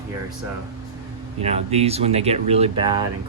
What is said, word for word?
here. So, you know, these, when they get really bad and